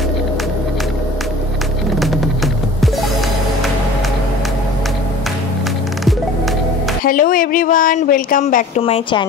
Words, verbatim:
Hello everyone, welcome back to my channel.